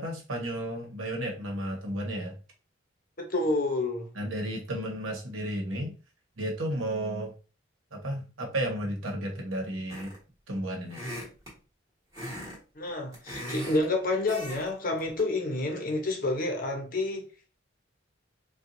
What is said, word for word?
Apa, Spanyol Bayonet nama tumbuhannya ya. Betul. Nah dari temen Mas sendiri ini, dia tuh mau apa apa yang mau ditargetin dari tumbuhan ini? Nah, jangka panjangnya kami tuh ingin ini tuh sebagai anti